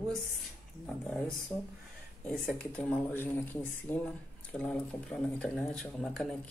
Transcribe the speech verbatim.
Adesso, esse aqui tem uma lojinha aqui em cima, que lá ela comprou na internet, ó, uma canequinha.